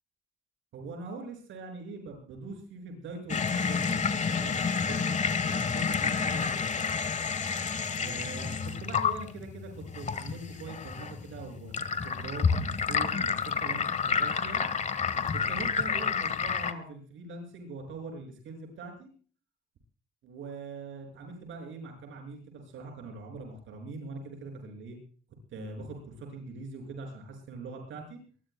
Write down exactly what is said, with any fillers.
هو انا اهو لسه يعني ايه ب- بدوس فيه في بدايته وبتعلمه وكنت بقى ايه انا كده كده كنت اتعلمت شويه برمجه كده وخبرات في الصيف الصيف خلاص كنت شغال فيها. ابتديت بقى ايه اطبقها في الفريلانسنج واطور السكيلز بتاعتي. واتعاملت بقى ايه مع كام عميل كده الصراحه كانوا العملاء محترمين، وانا كده كده كانت اللي ايه كنت باخد كورسات انجليزي وكده عشان احسن اللغه بتاعتي.